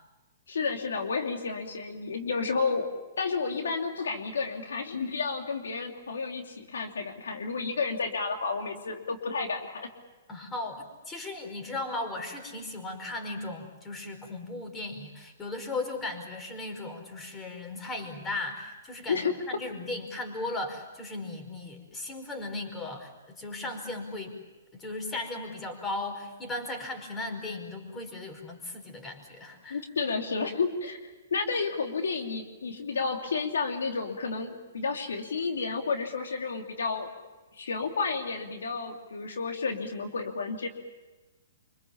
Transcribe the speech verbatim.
是的，是的，我也很喜欢悬疑，有时候，但是我一般都不敢一个人看，一定要跟别人朋友一起看才敢看。如果一个人在家的话，我每次都不太敢看。哦，其实你你知道吗？我是挺喜欢看那种就是恐怖电影，有的时候就感觉是那种就是人菜瘾大，就是感觉看这种电影看多了，就是你你兴奋的那个就上限会就是下限会比较高，一般在看平淡的电影都不会觉得有什么刺激的感觉。是的，是的。那对于恐怖电影，你你是比较偏向于那种可能比较血腥一点，或者说是这种比较玄幻一点的，比较比如说涉及什么鬼魂之